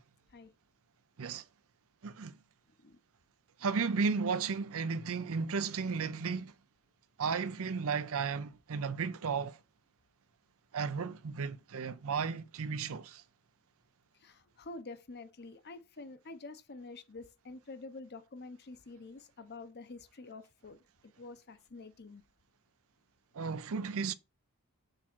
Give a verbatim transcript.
Hi. Yes. Have you been watching anything interesting lately? I feel like I am in a bit of a rut with uh, my T V shows. Oh, definitely. I fin- I just finished this incredible documentary series about the history of food. It was fascinating. Uh, food history.